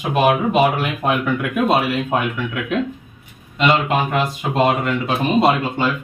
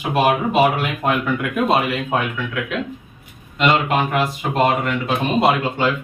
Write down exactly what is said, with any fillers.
Border, பார்டர்லையும் foil print இருக்கு, பாடிலையும் foil print இருக்கு. நல்ல ஒரு கான்ட்ராஸ்ட் பார்டர் ரெண்டு பக்கமும், பாடிக்குள்ள ஃபுல்லாவே